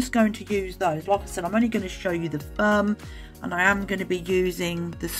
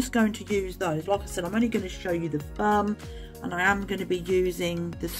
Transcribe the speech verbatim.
just going to use those. Like I said, I'm only going to show you the firm, and I am going to be using the